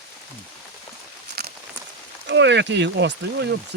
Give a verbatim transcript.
Ой, який острий, ой,